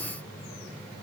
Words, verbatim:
(no speech)